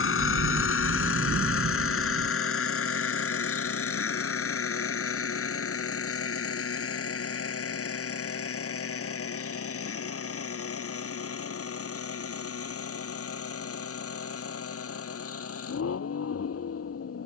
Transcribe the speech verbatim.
(no speech)